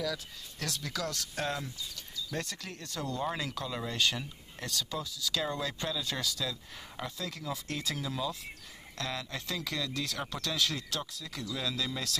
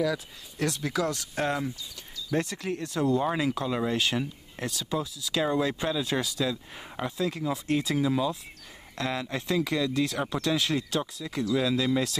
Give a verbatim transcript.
that is because um, basically it's a warning coloration. It's supposed to scare away predators that are thinking of eating the moth, and I think uh, these are potentially toxic and they may